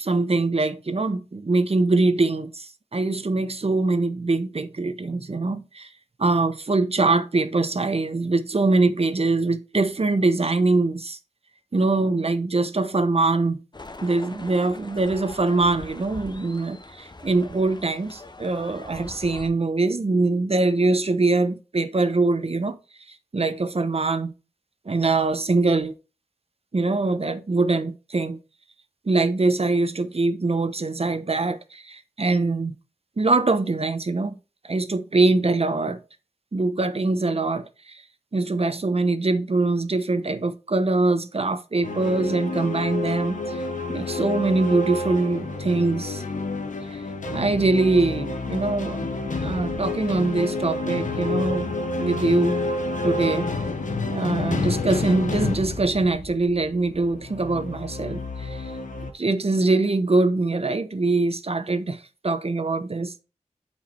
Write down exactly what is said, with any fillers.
something like, you know, making greetings. I used to make so many big, big greetings, you know, uh, full chart paper size with so many pages with different designings, you know, like just a farman. There's, there, there is a farman, you know, in, in old times. Uh, I have seen in movies, there used to be a paper rolled, you know, like a farman in a single, you know, that wooden thing. Like this, I used to keep notes inside that, and lot of designs, you know. I used to paint a lot, do cuttings a lot. I used to buy so many ribbons, different type of colors, craft papers, and combine them, make so many beautiful things. I really, you know, uh, talking on this topic, you know, with you today, uh, discussing this discussion actually led me to think about myself. It is really good, yeah, right? We started talking about this.